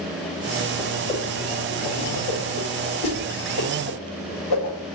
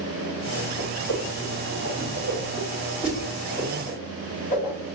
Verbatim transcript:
(no speech)